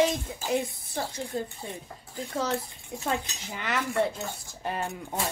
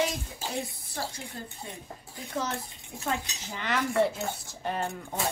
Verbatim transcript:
It is such a good food because it's like jam, but just um, on